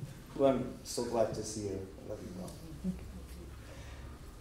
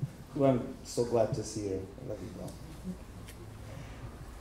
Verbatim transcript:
Well, I'm so glad to see you. I love you, bro.